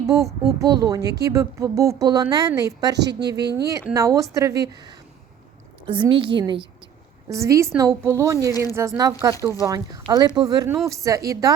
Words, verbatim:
був у полоні, який був полонений в перші дні війни на острові Зміїний. Звісно, у полоні він зазнав катувань, але повернувся і далі